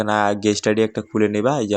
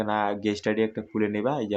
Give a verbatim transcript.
না gate study একটা খুলে নেবা। এই যে